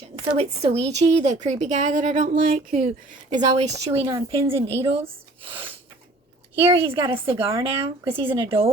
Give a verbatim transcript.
question. So it's Soichi, the creepy guy that I don't like, who is always chewing on pins and needles. Here he's got a cigar now because he's an adult.